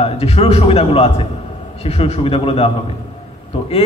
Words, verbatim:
যে সুযোগ সুবিধাগুলো আছে সেই সুযোগ সুবিধাগুলো দেওয়া হবে। তো এই